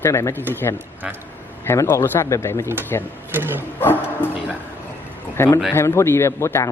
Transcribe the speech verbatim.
จังไหนมันจริงสิแคนฮะให้มันออกรสชาติแบบไหนมันจริงสิแคนนี่แหละให้มันให้มันพอดีแบบโบจาง